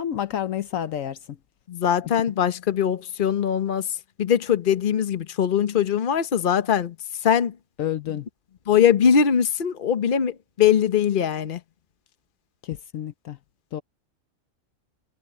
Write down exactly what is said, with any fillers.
makarnayı sade yersin. Zaten başka bir opsiyonun olmaz. Bir de ço dediğimiz gibi çoluğun çocuğun varsa zaten sen Öldün. doyabilir misin? O bile mi- belli değil yani. Kesinlikle. Doğru.